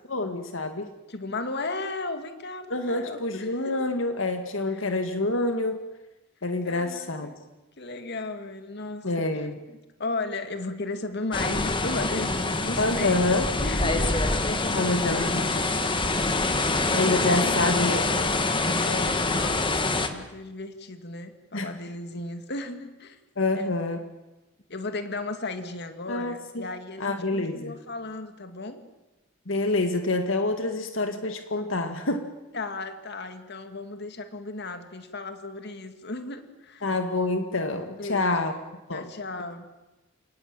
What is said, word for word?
nome, sabe? Tipo, Manuel, vem cá, Aham, Manuel. tipo Júnior, é, tinha um que era Júnior, era engraçado. Que legal, velho. Nossa. É, Olha, eu vou querer saber mais do Rodrigo. Gostei. aham, Ah, esse eu acho legal. ah, mas era, era engraçado mesmo. Muito divertido, né? Falar delezinhos. Aham. Eu vou ter que dar uma saidinha Ah, agora e sim. aí a Ah, gente beleza. continua falando, tá bom? Beleza, eu tenho até outras histórias para te contar. Tá, tá. Então vamos deixar combinado pra gente falar sobre isso. Tá bom, então. Beijo. Tchau. Tchau, tchau.